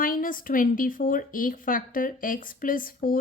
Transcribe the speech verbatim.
minus twenty four एक factor x plus four